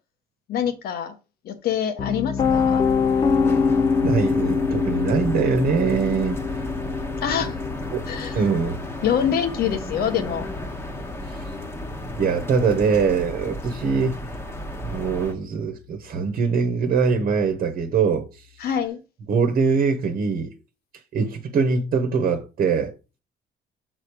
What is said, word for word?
何か予定ありますか？ない、特にないんだよね。あ、うん。よん連休ですよ、でも。いや、ただね、私、もうずさんじゅうねんぐらい前だけど、はい。ゴールデンウィークにエジプトに行ったことがあって、